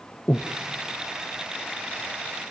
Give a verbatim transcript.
Oh.